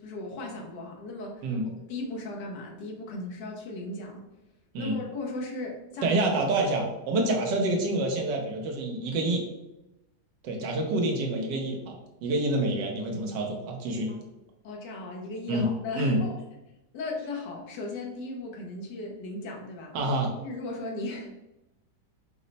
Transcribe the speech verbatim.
就是我幻想过哈，那么嗯第一步是要干嘛？第一步肯定是要去领奖。那么如果说是，等一下打断一下，我们假设这个金额现在比如就是一个亿，对，假设固定金额一个亿啊，一个亿的美元，你会怎么操作？好，继续。哦，这样啊，一个亿好的。嗯那那好，首先第一步肯定去领奖，对吧？啊哈。如果说你